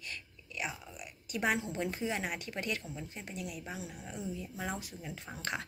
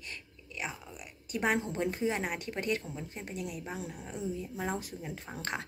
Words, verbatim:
ที่บ้านของเพื่อนๆนะที่ประเทศของเพื่อนๆเป็นยังไงบ้างนะเออมาเล่าสู่กันฟังค่ะ